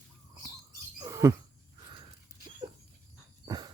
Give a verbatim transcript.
(no speech)